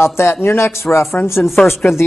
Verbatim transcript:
about that in your next reference in First Corinthians